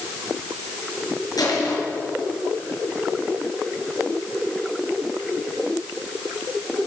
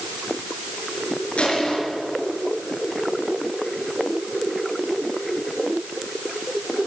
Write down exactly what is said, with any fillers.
(no speech)